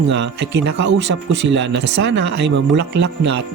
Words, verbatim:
nga ay kinakausap ko sila na sana ay mamulaklak na at